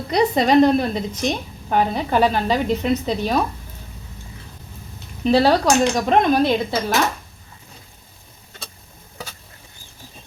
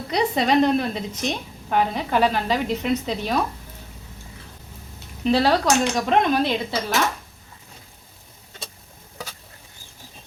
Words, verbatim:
செவந்து வந்து வந்துடுச்சு பாருங்கள். கலர் நல்லாவே டிஃப்ரென்ஸ் தெரியும். இந்த அளவுக்கு வந்ததுக்கப்புறம் நம்ம வந்து எடுத்துடலாம்.